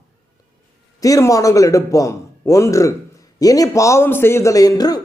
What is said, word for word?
தீர்மானங்கள் எடுப்போம். ஒன்று, இனி பாவம் செய்தலை என்று